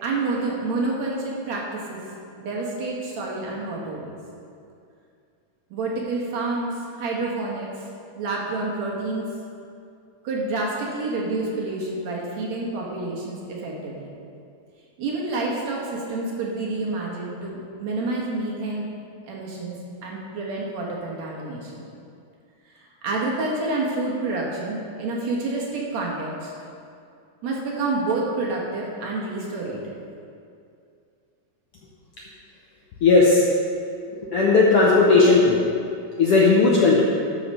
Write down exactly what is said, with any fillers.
And mono- monoculture practices devastate soil and waterways. Vertical farms, hydroponics, lab grown proteins could drastically reduce pollution while feeding populations effectively. Even livestock systems could be reimagined to minimize methane emissions and prevent water contamination. Agriculture and food production, in a futuristic context, must become both productive and restorative. Yes, and the transportation too is a huge concern.